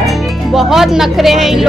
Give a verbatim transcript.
बहुत नखरे हैं इन लोग।